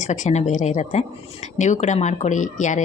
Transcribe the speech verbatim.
Satisfaction ಬೇರೆ ಇರುತ್ತೆ. ನೀವು ಕೂಡ ಮಾಡ್ಕೊಳ್ಳಿ. ಯಾರು